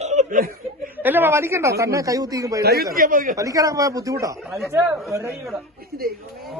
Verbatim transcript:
അല്ല വലിക്കണ്ട, തന്നെ കൈ കുത്തിക്കാൻ വലിക്കാൻ ബുദ്ധിമുട്ടാ.